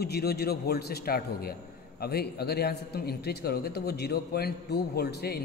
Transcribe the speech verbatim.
Zero zero volt से start हो गया। अभी अगर यहाँ से तुम इंक्रीज करोगे तो वो जीरो पॉइंट टू वोल्ट से